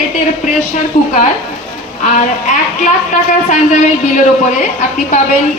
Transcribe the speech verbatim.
এর pressure cooker আর এক লাখ টাকা সানজামের বিলের উপরে আপনি পাবেন